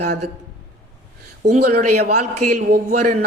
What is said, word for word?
உங்களுடைய வாழ்க்கையில் ஒவ்வொரு